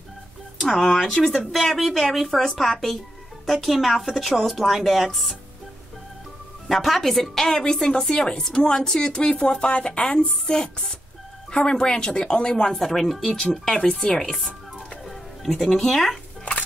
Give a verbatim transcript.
Aw, she was the very, very first Poppy that came out for the Trolls blind bags. Now, Poppy's in every single series. One, two, three, four, five, and six. Her and Branch are the only ones that are in each and every series. Anything in here?